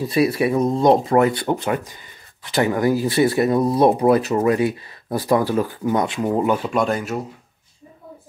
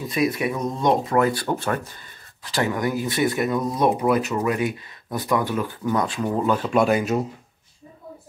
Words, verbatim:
You can see it's getting a lot brighter. Oh, sorry. I think you can see it's getting a lot brighter already and starting to look much more like a blood angel.